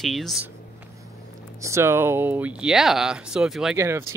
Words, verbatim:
N F Ts. So yeah, so if you like N F Ts,